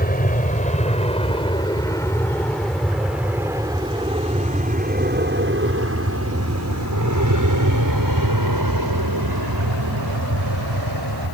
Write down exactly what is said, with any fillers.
(no speech)